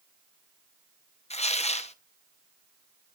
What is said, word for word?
(no speech)